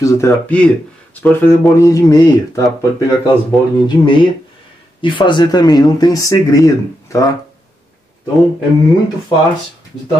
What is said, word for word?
fisioterapia, você pode fazer bolinha de meia, tá? Pode pegar aquelas bolinhas de meia e fazer também, não tem segredo, tá? Então é muito fácil de estar